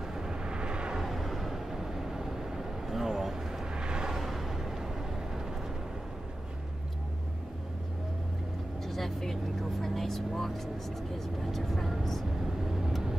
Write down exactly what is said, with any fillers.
Oh well. Because I figured we'd go for nice walks and get to friends.